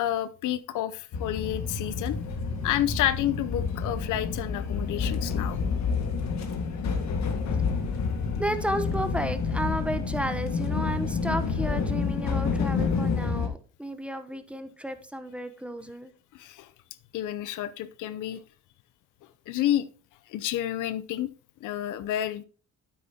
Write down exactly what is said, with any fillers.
A peak of foliage season. I'm starting to book uh, flights and accommodations now. That sounds perfect. I'm a bit jealous. You know, I'm stuck here dreaming about travel for now. Maybe a weekend trip somewhere closer. Even a short trip can be rejuvenating. Uh, where